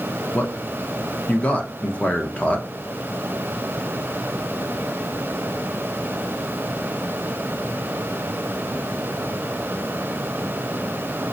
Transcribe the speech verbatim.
What you got? Inquired Tot.